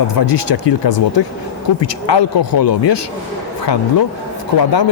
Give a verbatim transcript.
za dwadzieścia kilka złotych kupić alkoholomierz w handlu, wkładamy